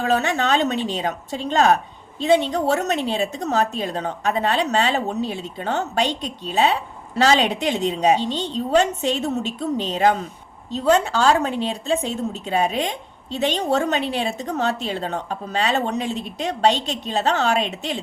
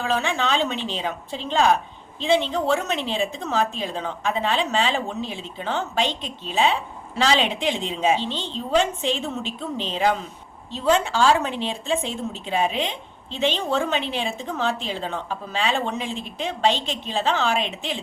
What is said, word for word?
எவ்வளோன்னா நாலு மணி நேரம். சரிங்களா? இதை நீங்கள் ஒரு மணி நேரத்துக்கு மாற்றி எழுதணும். அதனால் மேலே ஒன்று எழுதிக்கணும், பைக்கு கீழே நாலு எடுத்து எழுதிருங்க. இனி யுவன் செய்து முடிக்கும் நேரம். யுவன் ஆறு மணி நேரத்தில் செய்து முடிக்கிறாரு. இதையும் ஒரு மணி நேரத்துக்கு மாற்றி எழுதணும். அப்போ மேலே ஒன்று எழுதிக்கிட்டு பைக்கை கீழே தான் ஆறை எடுத்து எழுதி